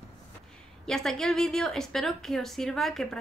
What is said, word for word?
Y hasta aquí el vídeo, espero que os sirva, que